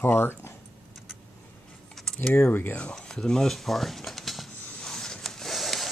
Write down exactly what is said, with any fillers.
part. There we go, for the most part.